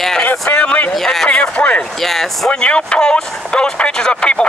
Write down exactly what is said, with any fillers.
yes. to your family yes. and to your friends. Yes. When you post those pictures of people